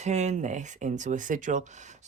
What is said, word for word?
turn this into a sigil.